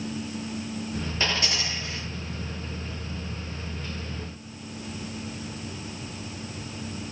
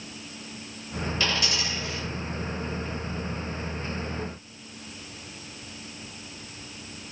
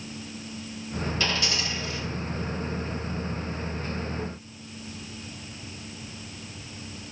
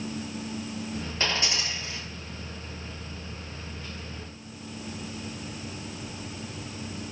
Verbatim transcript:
(no speech)